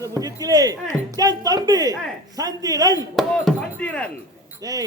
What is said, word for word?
என் தம்பி சந்திரன். ஓ சந்திரன்.